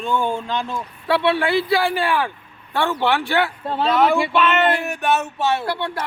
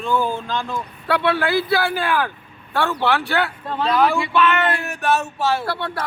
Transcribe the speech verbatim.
નાનો તો પણ લઈ જ જાય ને યાર. તારું ભાન છે? દારૂ પાયો દારૂ પાયો પણ